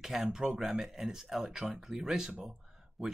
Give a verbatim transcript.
can program it and it's electronically erasable, which